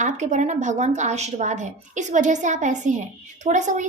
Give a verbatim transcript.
आपके ऊपर है ना भगवान का आशीर्वाद है, इस वजह से आप ऐसे हैं। थोड़ा सा वो ये